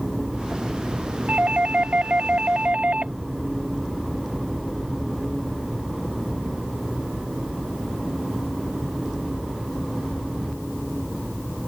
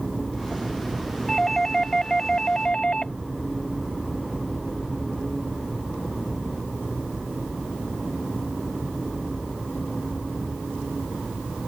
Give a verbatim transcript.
(no speech)